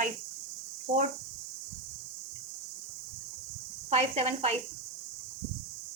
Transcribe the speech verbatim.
five four five seven five